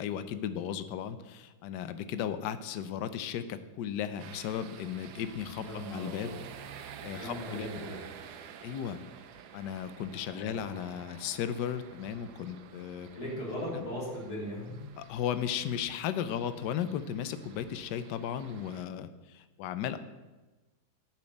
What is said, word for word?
أيوه أكيد بتبوّظه طبعًا، أنا قبل كده وقّعت سيرفرات الشركة كلّها بسبب إن ابني خبّط على الباب آآ خبطه جامد أيوه، أنا كنت شغّال على server تمام، وكنت كليك غلط بوّظت الدنيا. أ هو مش مش حاجة غلط، هو أنا كنت ماسك كوباية الشاي طبعًا و وعمّال